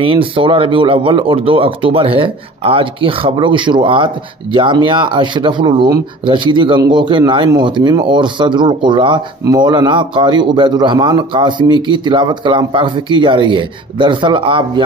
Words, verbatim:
इन सोलह रबीउल अव्वल और दो अक्टूबर है। आज की खबरों की शुरुआत जामिया अशरफुल उलूम रशीदी गंगोह के नायब मोहतमिम और सदरुल कुर्रा मौलाना कारी उबैदुर रहमान कासिमी की तिलावत कलाम पाक से की जा रही है। दरअसल आप